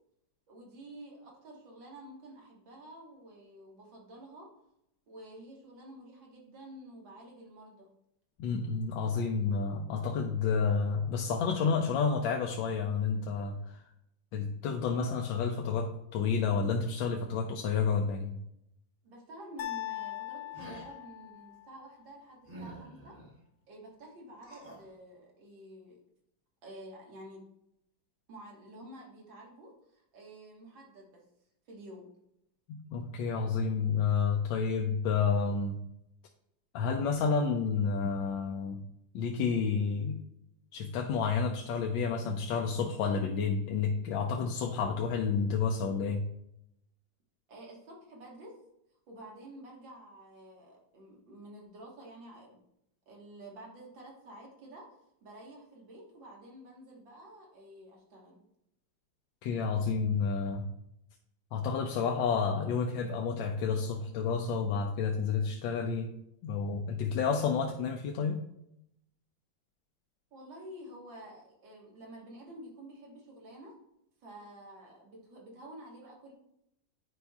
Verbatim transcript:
ودي اكتر شغلانه ممكن احبها و- وبفضلها، وهي شغلانه مريحه جدا وبعالج المرضى. م- م، عظيم. آه، اعتقد آه، بس اعتقد شغلانه شغلانه متعبه شويه، يعني انت تفضل مثلا شغال فترات طويله، ولا انت بتشتغلي فترات قصيره، ولا ايه؟ بشتغل من فترات قصيره، من الساعه واحدة لحد الساعه خمسة. إيه، بكتفي بعدد آه، إيه، إيه، يعني مع اللي هما بيتعالجوا إيه، محدد بس في اليوم. اوكي، عظيم. آه، طيب. آم، هل مثلا آه، ليكي شفتات معينه بتشتغلي بيها، مثلا بتشتغلي الصبح ولا بالليل؟ انك اعتقد الصبح بتروحي الدراسه، ولا ايه؟ آه، الصبح بدرس، وبعدين برجع آه، من الدراسة يعني ال- بعد ثلاث ساعات كده بريح في البيت، وبعدين بنزل بقى آه، اشتغل. اوكي، عظيم. آه، أعتقد بصراحة يومك هيبقى متعب كده، الصبح دراسة وبعد كده تنزلي تشتغلي، وأنت بتلاقي أصلا وقت تنامي فيه؟ طيب. والله هو آه، لما البني آدم بيكون بيحب شغلانة فبتهون عليه بقى كل